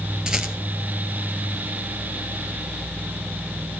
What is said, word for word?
(no speech)